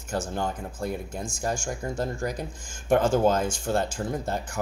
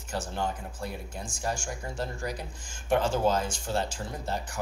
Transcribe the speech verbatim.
because I'm not going to play it against Sky Striker and Thunder Dragon. But otherwise, for that tournament, that card